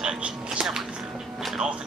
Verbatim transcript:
Tech, Shepard, and all